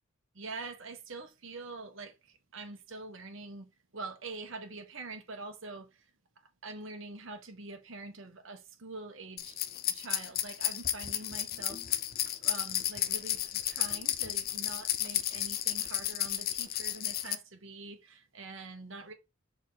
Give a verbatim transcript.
Yes, I still feel like I'm still learning, well, A, how to be a parent, but also I'm learning how to be a parent of a school-age child. Like, I'm finding myself, um, like, really trying to not make anything harder on the teacher than it has to be, and not really